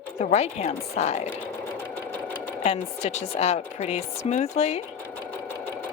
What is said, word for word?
the right-hand side and stitches out pretty smoothly.